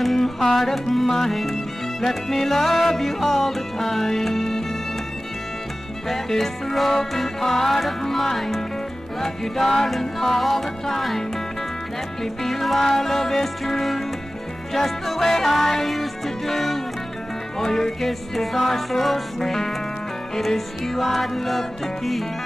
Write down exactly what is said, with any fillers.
Heart of mine, let me love you all the time. Let this broken heart of mine love you, darling, all the time. Let me feel our love is true, just the way I used to do. Oh, your kisses are so sweet, it is you I'd love to keep.